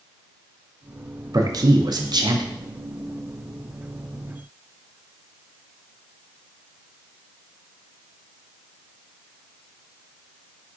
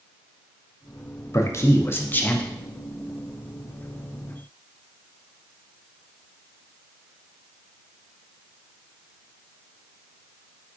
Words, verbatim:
Her key was enchanted.